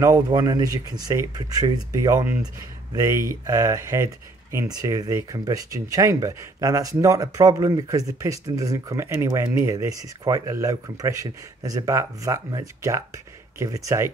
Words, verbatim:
an old one, and as you can see, it protrudes beyond the uh, head into the combustion chamber. Now that's not a problem because the piston doesn't come anywhere near this. It's quite a low compression. There's about that much gap, give or take,